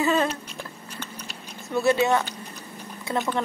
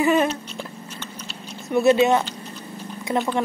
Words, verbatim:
Semoga dia kenapa-kenapa.